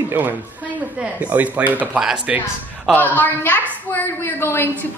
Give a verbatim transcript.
What are you doing? Playing with this. Oh, he's playing with the plastics. Yeah. Um, uh, our next word we are going to